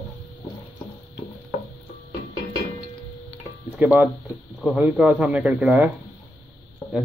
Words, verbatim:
इसके बाद इसको हल्का सा हमने कड़कड़ाया,